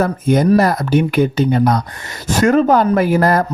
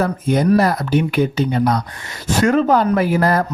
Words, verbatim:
அர்த்தம் என்ன அப்படின்னு கேட்டிங்கன்னா, சிறுபான்மையின